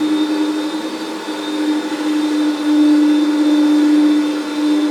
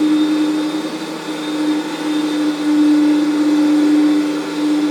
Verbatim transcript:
(no speech)